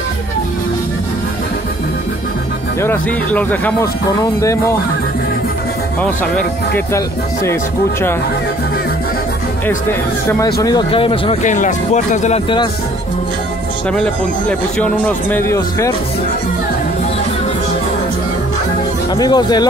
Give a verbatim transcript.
Y ahora sí, los dejamos con un demo. Vamos a ver qué tal se escucha este sistema de sonido. Cabe mencionar que en las puertas delanteras también le, le pusieron unos medios hertz. Amigos de